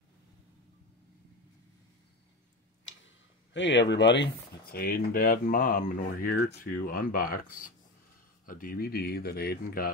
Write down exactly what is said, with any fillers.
Hey everybody, it's Aiden, Dad, and Mom, and we're here to unbox a D V D that Aiden got